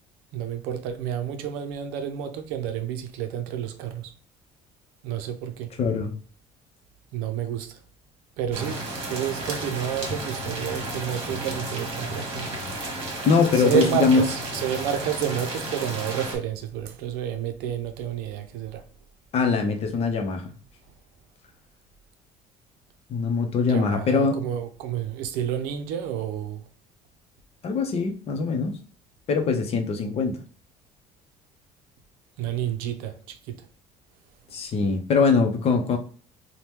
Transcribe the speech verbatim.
No me importa, me da mucho más miedo andar en moto que andar en bicicleta entre los carros. No sé por qué, Claro. no me gusta. Pero sí, ¿quieres continuar con tu historia de cómo fue la historia completa? No, pero Sé de pues marcas, digamos, sé de marcas de motos, pero no de referencias. Por ejemplo, eso de M T no tengo ni idea qué será. ah, la M T es una Yamaha, una moto Yamaha, Yamaha, pero como, como estilo ninja o... algo así, más o menos. Pero pues de ciento cincuenta. Una ninjita chiquita. Sí, pero bueno, con, con